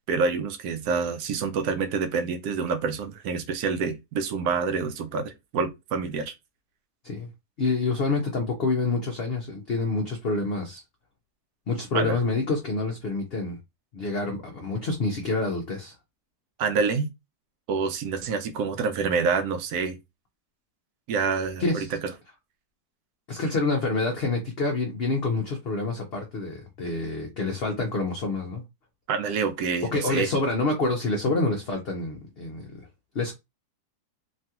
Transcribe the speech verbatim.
pero hay unos que está, sí son totalmente dependientes de una persona, en especial de, de su madre o de su padre o algún familiar. Sí, y, y usualmente tampoco viven muchos años, eh, tienen muchos problemas, muchos problemas Ándale, médicos que no les permiten llegar a a muchos, ni siquiera a la adultez. ándale. O si nacen así con otra enfermedad, no sé. Ya Sí, ahorita es, acá. es que al ser una enfermedad genética vi- vienen con muchos problemas aparte de, de que les faltan cromosomas, ¿no? Ándale, o O que, que, no o les sé. sobran, no me acuerdo si les sobran o les faltan en, en el... Les,